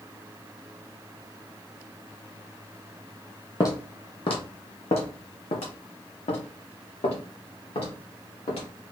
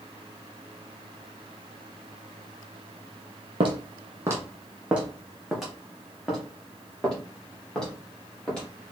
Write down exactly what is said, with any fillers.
(no speech)